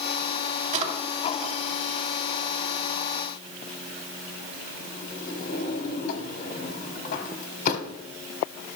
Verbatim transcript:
(no speech)